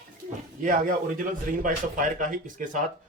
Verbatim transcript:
ये आ गया original Zareen bye sapphire का ही, इसके साथ